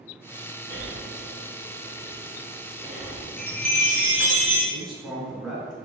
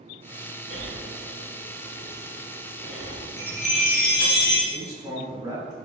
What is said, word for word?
Please follow the breath.